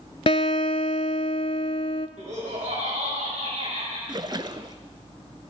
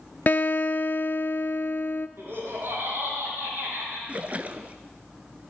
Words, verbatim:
(no speech)